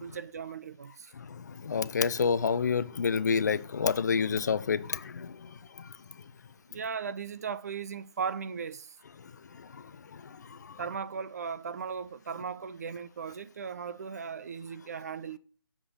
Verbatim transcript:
Set geometry box. Okay, so how it will be like? What are the uses of it? Yeah, the digit of using farming ways. Thermocol, uh, thermal, thermocol gaming project. Uh, how to uh, easy uh, handle